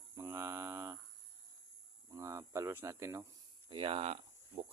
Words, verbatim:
mga mga followers natin, no? Kaya